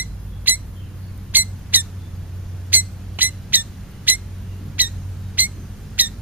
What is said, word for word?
(no speech)